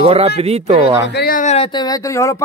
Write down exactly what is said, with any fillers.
Llegó rapidito. Quería ver a este, yo lo